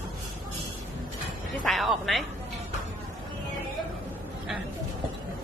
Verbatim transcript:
พี่สายเอาออกไหมอ่ะ